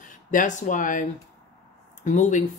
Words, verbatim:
That's why moving